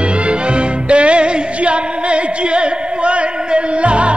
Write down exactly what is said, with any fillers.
Ella me llevó en el alma.